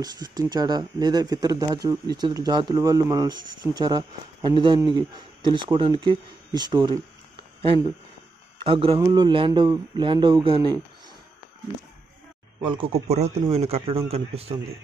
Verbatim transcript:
సృష్టించాడా లేదా ఇతర జాతు ఇతర జాతుల వాళ్ళు మనల్ని సృష్టించారా అనే దాన్ని తెలుసుకోవడానికి ఈ స్టోరీ. అండ్ ఆ గ్రహంలో ల్యాండ్ అవ్ ల్యాండ్ అవ్వగానే వాళ్ళకు ఒక పురాతనమైన కట్టడం కనిపిస్తుంది.